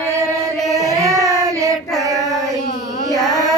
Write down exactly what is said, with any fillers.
રે લેટૈયા